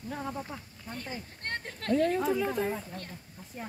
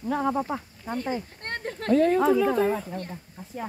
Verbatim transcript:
Enggak, enggak apa-apa. Santai. Ayo, ayo, oh, gitu lewat. Ya udah. Kasih ya.